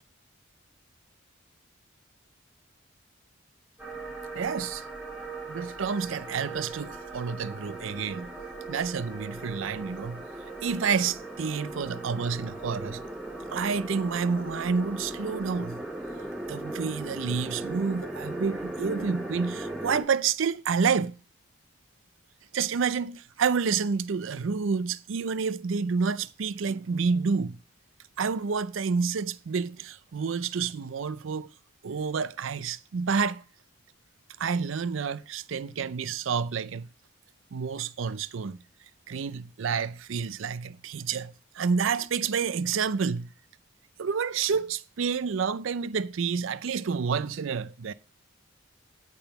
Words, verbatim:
Yes, the storms can help us to follow the group again. That's a beautiful line, you know. If I stayed for the hours in the forest, I think my mind would slow down. The way the leaves move, every, every wind, quiet but still alive. Just imagine I would listen to the roots even if they do not speak like we do. I would watch the insects build worlds too small for over eyes. But I learned that strength can be soft like a moss on stone. Green life feels like a teacher. And that speaks by example. Everyone should spend long time with the trees at least once in a day.